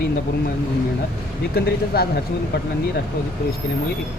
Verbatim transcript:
इंदापूर मंडळ एकंदरीतच आज हर्षवर्धन पाटलांनी राष्ट्रवादीत प्रवेश केल्यामुळे